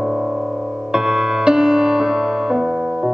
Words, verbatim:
(no speech)